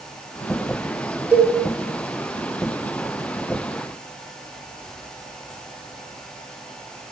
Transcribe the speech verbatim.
(no speech)